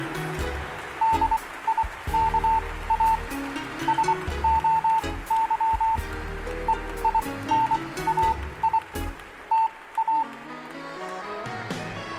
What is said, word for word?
(no speech)